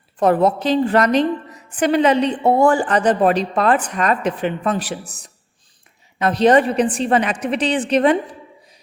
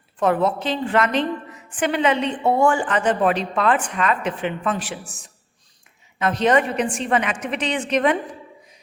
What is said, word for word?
For walking, running, similarly all other body parts have different functions. Now here you can see one activity is given.